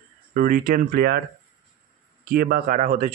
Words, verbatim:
written player কে বা কারা হতে